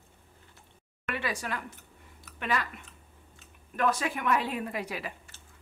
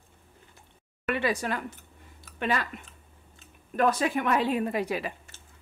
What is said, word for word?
ടേസ്റ്റാണ്. പിന്നെ ദോശയൊക്കെ വായിൽ നിന്ന് കഴിച്ചേട്ടെ.